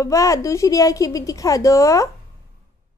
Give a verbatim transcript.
बाबा दूसरी आंखें भी दिखा दो।